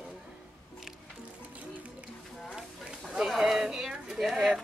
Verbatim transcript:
They have, they have